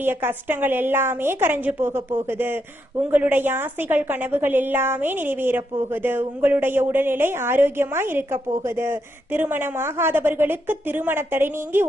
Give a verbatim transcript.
கஷ்டங்கள் எல்லாமே கரைஞ்சு போக போகுது. உங்களுடைய ஆசைகள் கனவுகள் எல்லாமே நிறைவேற போகுது. உங்களுடைய உடல்நிலை ஆரோக்கியமா இருக்க போகுது. திருமணம் ஆகாதவர்களுக்கு திருமண தடை நீங்கி